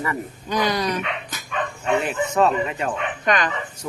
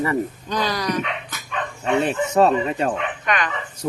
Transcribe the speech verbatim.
นั่นอ่าอันเลขซ่องพระเจ้าค่ะ